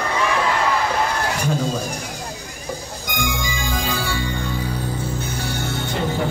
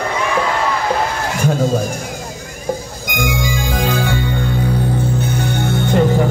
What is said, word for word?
ধন্যবাদ।